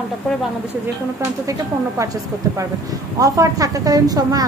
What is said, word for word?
Contact করে বাংলাদেশের যে কোনো প্রান্ত থেকে পণ্য পারচেস করতে পারবেন। অফার থাকাকালীন সময়